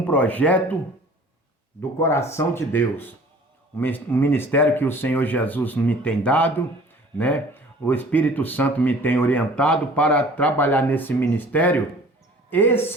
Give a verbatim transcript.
um projeto do coração de Deus, um ministério que o Senhor Jesus me tem dado, né? O Espírito Santo me tem orientado para trabalhar nesse ministério